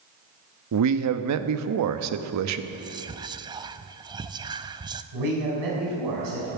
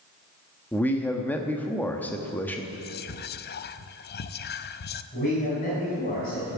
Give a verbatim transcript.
"We have met before," said Felicia. "We have met before," said